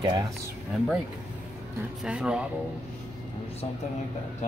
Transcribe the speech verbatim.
gas and brake. That's it. Throttle or something like that.